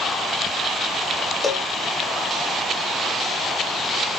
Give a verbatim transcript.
(no speech)